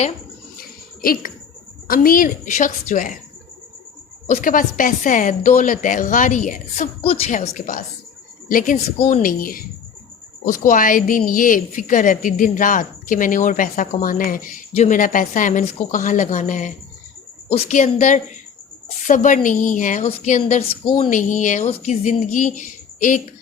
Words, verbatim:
एक अमीर शख्स जो है उसके पास पैसा है, दौलत है, गाड़ी है, सब कुछ है उसके पास, लेकिन सुकून नहीं है। उसको आए दिन ये फ़िक्र रहती दिन रात कि मैंने और पैसा कमाना है, जो मेरा पैसा है मैंने इसको कहाँ लगाना है। उसके अंदर सब्र नहीं है, उसके अंदर सुकून नहीं है, उसकी ज़िंदगी एक